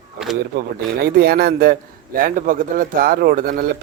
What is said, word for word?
அப்படி விருப்பப்பட்டீங்கன்னா. இது ஏன்னா இந்த லேண்டு பக்கத்தில் தார் ரோடு தான், நல்ல